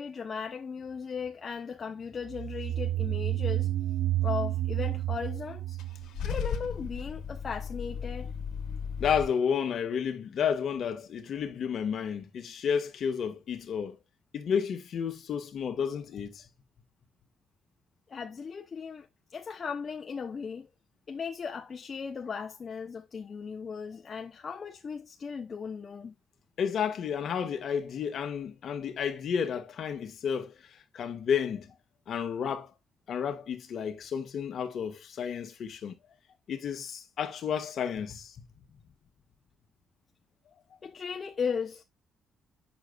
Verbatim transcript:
dramatic music and the computer generated images of event horizons. I remember being fascinated. That's the one I really that's the one that it really blew my mind. It shares skills of it all. It makes you feel so small, doesn't it? Absolutely. It's a humbling in a way. It makes you appreciate the vastness of the universe and how much we still don't know. Exactly, and how the idea and and the idea that time itself can bend and wrap and wrap it like something out of science fiction. It is actual science. It really is.